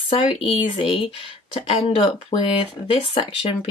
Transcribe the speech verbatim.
so easy to end up with this section